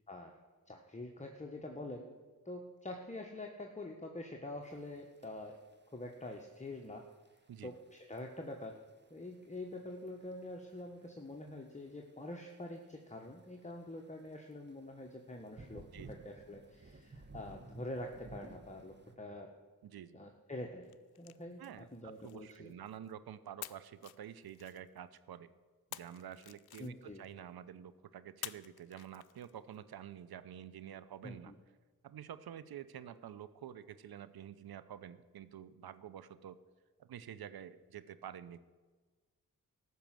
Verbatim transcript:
আর চাকরির ক্ষেত্রে যেটা বললেন, তো চাকরি আসলে একটা করি। তবে সেটা আসলে আ খুব একটা স্থির না। তো জি। সেটাও একটা ব্যাপার। তো এই এই ব্যাপারগুলোর কারণে আসলে আমার কাছে মনে হয় যে, এই যে পারস্পরিক যে কারণ, এই কারণগুলোর কারণে আসলে মনে হয় যে ভাই মানুষ জি। লক্ষ্যটাকে আসলে আ ধরে রাখতে পারে না বা লক্ষ্যটা জি, জি। আ ছেড়ে দেয়। তাই না ভাই? হ্যাঁ, আপনি তা তো যেমনটা অবশ্যই। বলছিলেন। নানান রকম পারপার্শ্বিকতাই সেই জায়গায় কাজ করে। যে আমরা আসলে হুম, কেউই তো জি। চাই না আমাদের লক্ষ্যটাকে ছেড়ে দিতে। যেমন আপনিও কখনো চাননি যে আপনি ইঞ্জিনিয়ার হুম, হবেন না। হুম। আপনি সবসময় চেয়েছেন, আপনার লক্ষ্যও রেখেছিলেন আপনি ইঞ্জিনিয়ার হবেন। কিন্তু ভাগ্যবশত আপনি সেই জায়গায় যেতে পারেননি।